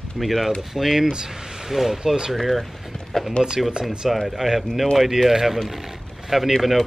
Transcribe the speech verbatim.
Let me get out of the flames, get a little closer here, and let's see what's inside. I have no idea. I haven't haven't even opened